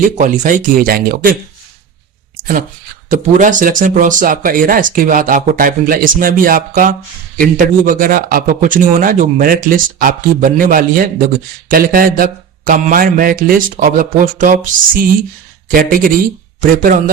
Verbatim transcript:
लिए क्वालिफाई किए जाएंगे। ओके है ना, तो पूरा सिलेक्शन प्रोसेस आपका ये रहा। इसके बाद आपको टाइपिंग क्लास, इसमें भी आपका इंटरव्यू वगैरह आपका कुछ नहीं होना, जो मेरिट लिस्ट आपकी बनने वाली है। देखो क्या लिखा है, the combined merit list of the post of C category prepare on the